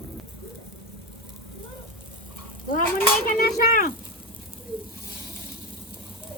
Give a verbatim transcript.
তোরা মনে এখানে আসো।